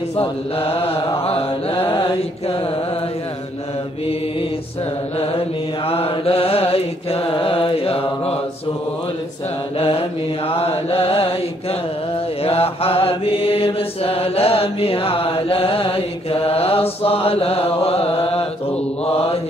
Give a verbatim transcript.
صلى عليك يا نبي سلامي عليك يا رسول سلامي عليك يا حبيب سلامي عليك صلوات الله